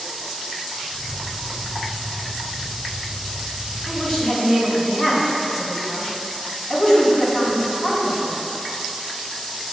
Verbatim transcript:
I wish it had been able to dance, said the dwarf. I wish we could have found some carpet.